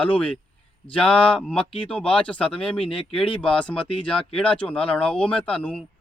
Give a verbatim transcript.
ਹੋਵੇ ਜਾਂ ਮੱਕੀ ਤੋਂ ਬਾਅਦ ਚ ਸੱਤਵੇਂ ਮਹੀਨੇ ਕਿਹੜੀ ਬਾਸਮਤੀ ਜਾਂ ਕਿਹੜਾ ਝੋਨਾ ਲਾਉਣਾ ਉਹ ਮੈਂ ਤੁਹਾਨੂੰ